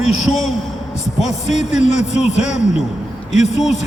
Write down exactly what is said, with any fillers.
Прийшов Спаситель на цю землю. Ісус